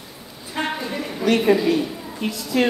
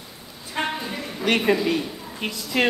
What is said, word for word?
We could be. He's too.